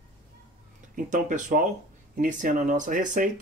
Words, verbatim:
Então, pessoal, iniciando a nossa receita,